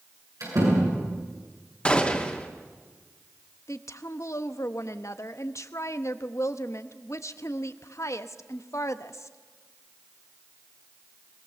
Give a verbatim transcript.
They tumble over one another and try in their bewilderment which can leap highest and farthest.